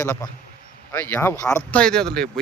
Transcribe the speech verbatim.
ಇಲ್ಲಪ್ಪ. ಯಾವ ಅರ್ಥ ಇದೆ ಅದರಲ್ಲಿ